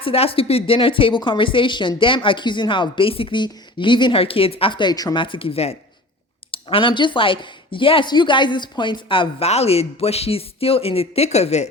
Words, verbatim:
to that stupid dinner table conversation, them accusing her of basically leaving her kids after a traumatic event. And I'm just like, yes, you guys' points are valid, but she's still in the thick of it.